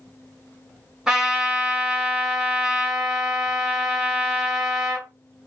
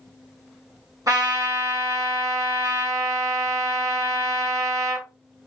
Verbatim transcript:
(no speech)